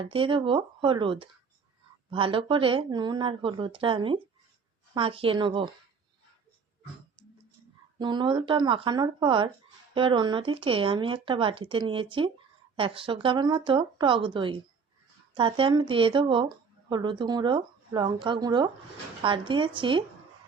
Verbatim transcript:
দিয়ে দেবো হলুদ। ভালো করে নুন আর হলুদটা আমি মাখিয়ে নেব। নুন হলুদটা মাখানোর পর এবার অন্যদিকে আমি একটা বাটিতে নিয়েছি একশো গ্রামের মতো টক দই। তাতে আমি দিয়ে দেবো হলুদ গুঁড়ো, লঙ্কা গুঁড়ো আর দিয়েছি